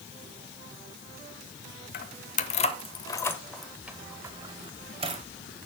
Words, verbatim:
(no speech)